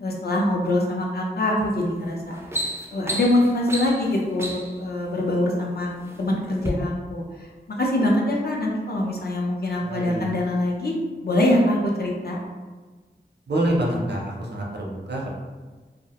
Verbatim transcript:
Eee, setelah ngobrol sama Kakak, aku jadi ngerasa, eee, ada motivasi lagi gitu untuk, eee, berbaur sama teman kerja aku. Makasih banget ya Kak, nanti kalau misalnya mungkin aku ada Baik, kendala lagi, boleh ya Kak aku cerita? boleh banget Kak, aku sangat terbuka